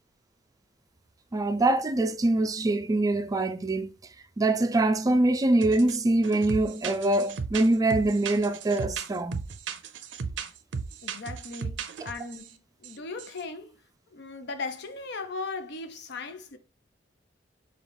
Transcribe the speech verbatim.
Uh, that's a destiny was shaping you quietly. That's a transformation you didn't see when you ever when you were in the middle of the storm. Exactly. And do you think mm, the destiny ever gives signs